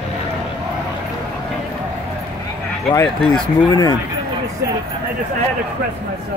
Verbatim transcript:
Riot police moving in. I just said it. I just I had to express myself.